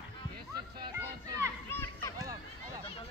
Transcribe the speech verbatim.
Eerste twee kansen.